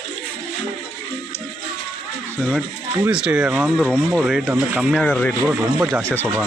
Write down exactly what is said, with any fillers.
இந்த மாதிரி டூரிஸ்ட் ஏரியாலாம் வந்து ரொம்ப ரேட் வந்து கம்மியாகிற ரேட் கூட ரொம்ப ஜாஸ்தியாக சொல்கிறாங்க.